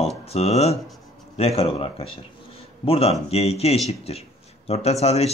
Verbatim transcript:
altı R kare olur arkadaşlar. Buradan G iki eşittir. dörtten sadeleştirelim.